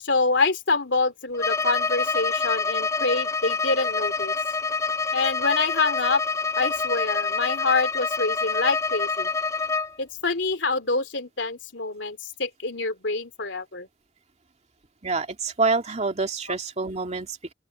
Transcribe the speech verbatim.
So I stumbled through the conversation and prayed they didn't notice. And when I hung up, I swear, my heart was racing like crazy. It's funny how those intense moments stick in your brain forever. Yeah, it's wild how those stressful moments become